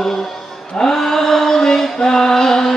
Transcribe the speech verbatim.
Amin.